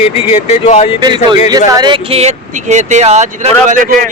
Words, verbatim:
खेती खेते जो आज ये सारे खेत ही खेते आज इतना